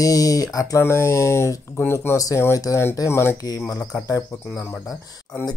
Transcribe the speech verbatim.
ఈ అట్లానే గుంజుకుని వస్తే ఏమవుతుంది అంటే మనకి మళ్ళీ కట్ అయిపోతుంది అనమాట. అందుకే